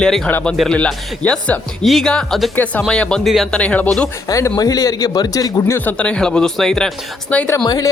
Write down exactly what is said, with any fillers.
ಪ್ಲೇಯರಿಗೆ ಹಣ ಬಂದಿರಲಿಲ್ಲ. ಎಸ್, ಈಗ ಅದಕ್ಕೆ ಸಮಯ ಬಂದಿದೆ ಅಂತಲೇ ಹೇಳ್ಬೋದು. ಆ್ಯಂಡ್ ಮಹಿಳೆಯರಿಗೆ ಭರ್ಜರಿ ಗುಡ್ ನ್ಯೂಸ್ ಅಂತಲೇ ಹೇಳ್ಬೋದು ಸ್ನೇಹಿತರೆ. ಸ್ನೇಹಿತರೆ ಮಹಿಳೆ